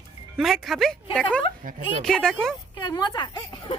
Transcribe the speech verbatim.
মেহেক খাবে দেখো খেয়ে দেখো মজা